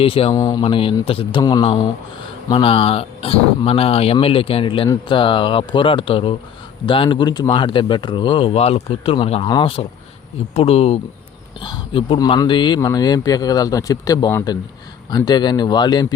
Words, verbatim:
చేసాము, మనం ఎంత సిద్ధంగా ఉన్నాము, మన మన ఎమ్మెల్యే క్యాండిడేట్లు ఎంత పోరాడతారు దాని గురించి మాట్లాడితే బెటరు. వాళ్ళ పొత్తులు మనకు అనవసరం. ఇప్పుడు ఇప్పుడు మనది మనం ఏం పీకగలుగుతాం చెప్తే బాగుంటుంది, అంతేగాని వాళ్ళు ఏం